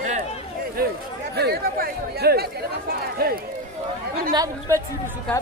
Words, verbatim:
Hey, hey, hey, hey.